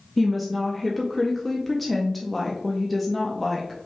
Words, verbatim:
He must not hypocritically pretend to like what he does not like.